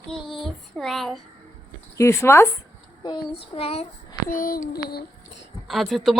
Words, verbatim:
Christmas Christmas gift. আচ্ছা তোমার